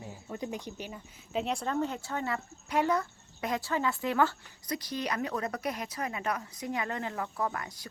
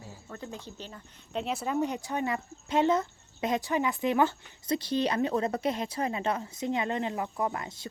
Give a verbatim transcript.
โอ้จะไม่คิดเป็นนะแต่เนี่ยสำหรับมือเฮช่อยนะแพ้เลอไปเฮช่อยนะเซมอสุขีอามีโอระบะเกเฮช่อยนะดอกสิญญาเลอร์เนี่ยล็อกก็บ่า